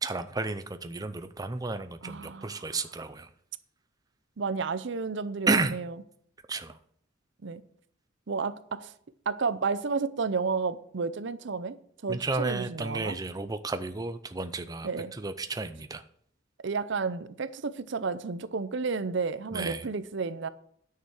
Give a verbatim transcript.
잘 안 팔리니까 좀 이런 노력도 하는구나라는 걸 좀 엿볼 수가 있었더라고요. 많이 아쉬운 점들이 많네요. 그렇죠. 네. 뭐 아, 아, 아까 말씀하셨던 영화가 뭐였죠? 맨 처음에? 저 맨 처음에 추천해 주신 했던 게 영화가? 이제 로보캅이고 두 번째가 네. 백투더 퓨처입니다. 약간 백투더 퓨처가 전 조금 끌리는데 한번 네. 넷플릭스에 있나